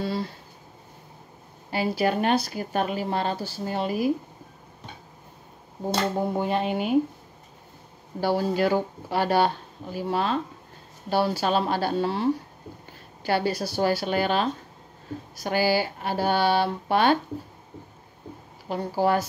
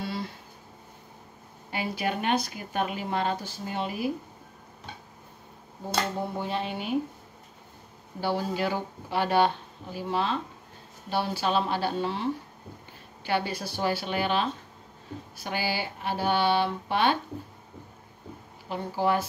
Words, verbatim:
encernya sekitar lima ratus mililiter. Bumbu-bumbunya ini daun jeruk ada lima, daun salam ada enam, cabai sesuai selera, serai ada empat, lengkuas